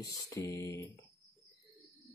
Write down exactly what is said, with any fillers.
Stay